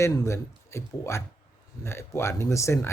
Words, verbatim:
เส้นเหมือนไอ้ปูอัดนะไอ้ปูอัดนี่มันเส้น